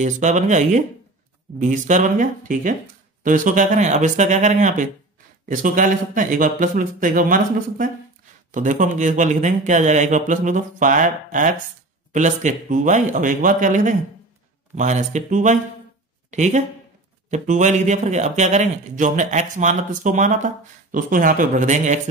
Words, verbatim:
ए square बन गया, ये बी स्क्वायर बन गया, ठीक है। तो इसको क्या करेंगे, अब इसका क्या करेंगे, यहाँ पे इसको क्या लिख सकते हैं, एक बार प्लस में लिख सकते हैं, एक बार माइनस में लिख सकते हैं। तो देखो हम एक बार लिख देंगे, क्या आ जाएगा, एक बार प्लस में लिख दो फाइव एक्स प्लस के टू वाई, अब एक बार क्या लिख देंगे माइनस के टू वाई, ठीक है। जब टू वाई लिख दिया फिर अब क्या करेंगे, जो हमने एक्स माना था इसको माना था तो उसको यहाँ पे रख देंगे, एक्स